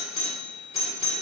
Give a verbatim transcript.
(no speech)